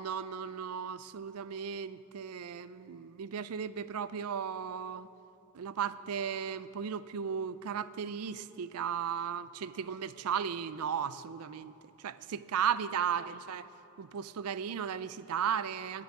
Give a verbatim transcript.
no, no, no, assolutamente. Mi piacerebbe proprio la parte un pochino più caratteristica, centri commerciali no, assolutamente. Cioè, se capita che c'è un posto carino da visitare, anche